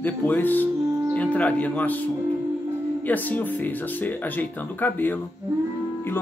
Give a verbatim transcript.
depois entraria no assunto. E assim o fez, ajeitando o cabelo